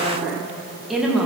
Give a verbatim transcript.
In a moment.